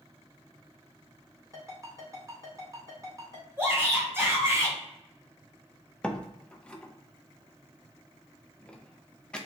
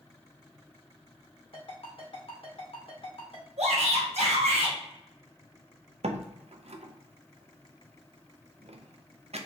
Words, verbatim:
(no speech)